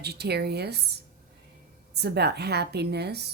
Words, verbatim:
Sagittarius. It's about happiness.